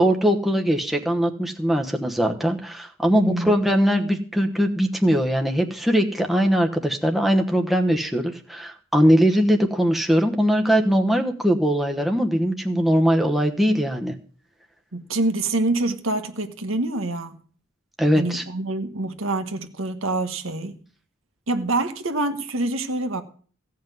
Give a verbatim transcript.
Ortaokula geçecek. Anlatmıştım ben sana zaten. Ama bu problemler bir türlü bitmiyor. Yani hep sürekli aynı arkadaşlarla aynı problem yaşıyoruz. Anneleriyle de konuşuyorum. Onlar gayet normal bakıyor bu olaylar ama benim için bu normal olay değil yani. Şimdi senin çocuk daha çok etkileniyor ya. Hani Evet. onların muhtemelen çocukları daha şey. Ya belki de ben sürece şöyle bak.